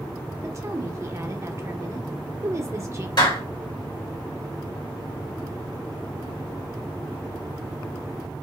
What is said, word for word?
But tell me, he added after a minute, who is this Jane?